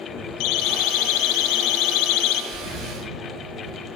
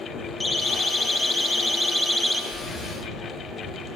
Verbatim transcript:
(no speech)